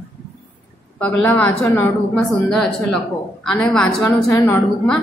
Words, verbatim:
પગલાં વાંચો, નોટબુકમાં સુંદર અક્ષર લખો. આને વાંચવાનું છે નોટબુકમાં.